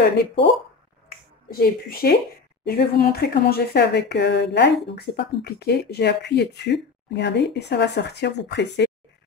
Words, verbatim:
les pots. J'ai épluché. Je vais vous montrer comment j'ai fait avec euh, l'ail. Donc c'est pas compliqué. J'ai appuyé dessus. Regardez. Et ça va sortir. Vous pressez.